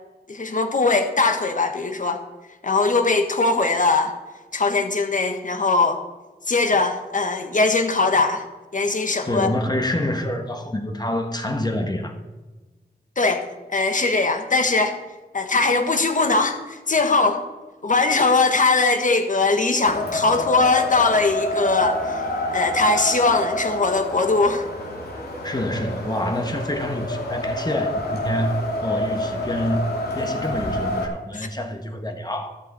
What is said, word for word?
一个什么部位，大腿吧，比如说，然后又被拖回了朝鲜境内，然后接着呃严刑拷打，严刑审对，我们问。可以甚至是到后面就他残疾了这样。对，呃是这样，但是呃他还是不屈不挠，最后完成了他的这个理想，逃脱到了一个呃他希望生活的国度。是的，是的，哇，那是非常有趣。那感谢今天和我一起编编辑这么有趣的故事，我们下次有机会再聊。